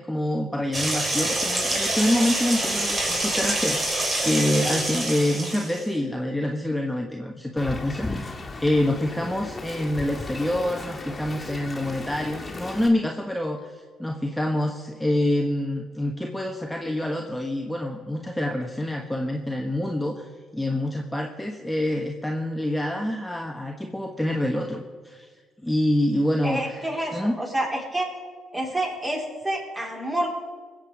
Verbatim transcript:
como para rellenar un vacío, porque en el primer momento no entiendo a qué te refieres. Que al fin, eh, muchas veces, y la mayoría de las veces, creo el noventa y nueve por ciento de las veces, eh, nos fijamos en el exterior, nos fijamos en lo monetario, no, no en mi caso, pero nos fijamos en, en qué puedo sacarle yo al otro. Y bueno, muchas de las relaciones actualmente en el mundo y en muchas partes eh, están ligadas a, a qué puedo obtener del otro. Y, y bueno, Es que es eso, ¿mm? o sea, es que ese, ese amor